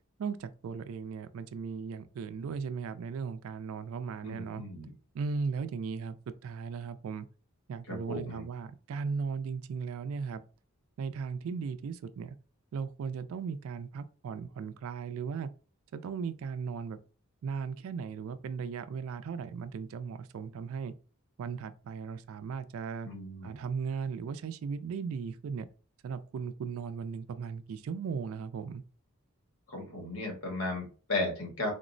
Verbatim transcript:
นอกจากตัวเราเองเนี่ยมันจะมีอย่างอื่นด้วยใช่ไหมครับในเรื่องของการนอนเข้ามาอืเนี่ยเนาะมอืมแล้วอย่างงี้ครับสุดท้ายแล้วครับผมอยากจะรู้ๆครับผมเลยครับว่าการนอนจริงๆแล้วเนี่ยครับในทางที่ดีที่สุดเนี่ยเราควรจะต้องมีการพักผ่อนผ่อนคลายหรือว่าจะต้องมีการนอนแบบนานแค่ไหนหรือว่าเป็นระยะเวลาเท่าไรมันถึงจะเหมาะสมทำให้วันถัดไปเราสามารถจะอือ่ามทำงานหรือว่าใช้ชีวิตได้ดีขึ้นเนี่ยสำหรับคุณคุณนอนวันหนึ่งประมาณกี่ชั่วโมงล่ะครับผมของผมเนี่ยประมาณแปดถึงเก้า